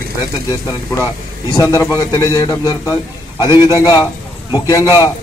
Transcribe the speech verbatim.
ప్రయత్నం చేస్తానని కూడా ఈ సందర్భంగా తెలియజేయడం జరుగుతుంది. అదేవిధంగా ముఖ్యంగా